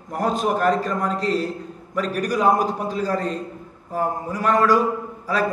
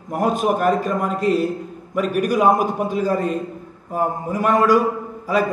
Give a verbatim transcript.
మహోత్సవ కార్యక్రమానికి మరి గిడుగు రామ్మూర్తి పంతులు గారి మునిమానవుడు అలాగే